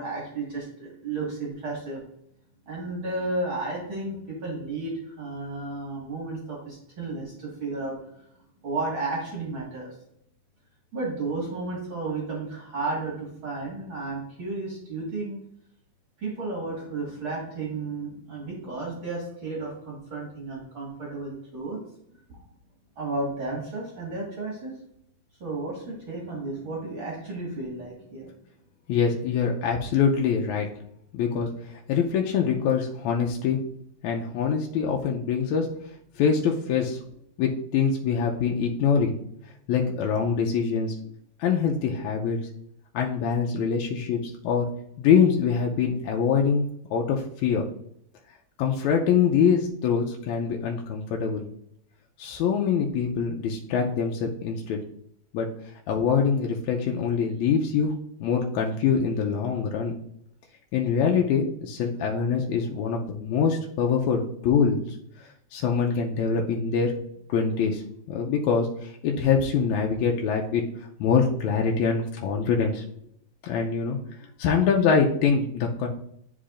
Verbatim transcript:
actually just looks impressive. And uh, I think people need uh, moments of stillness to figure out what actually matters. But those moments are becoming harder to find. I'm curious, do you think people avoid reflecting uh, because they are scared of confronting uncomfortable truths about themselves and their choices? So, what's your take on this? What do you actually feel like here? Yes, you're absolutely right. Because reflection requires honesty, and honesty often brings us face to face with things we have been ignoring, like wrong decisions, unhealthy habits, unbalanced relationships, or dreams we have been avoiding out of fear. Confronting these truths can be uncomfortable. So many people distract themselves instead, but avoiding reflection only leaves you more confused in the long run. In reality, self awareness is one of the most powerful tools someone can develop in their twenties uh, because it helps you navigate life with more clarity and confidence. And you know, sometimes I think the con-